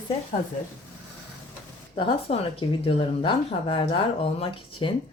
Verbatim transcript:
ise hazır. Daha sonraki videolarımdan haberdar olmak için